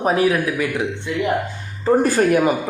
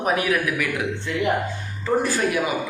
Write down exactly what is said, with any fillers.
பன்னிரெண்டு மீட்ரு சரியா. Twenty five MM